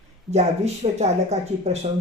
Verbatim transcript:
ज्या विश्वचालकाची प्रशंसा